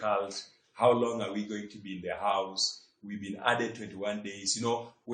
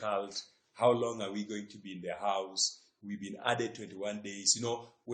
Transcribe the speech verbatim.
cult. How long are we going to be in the house? We've been added twenty-one days. You know,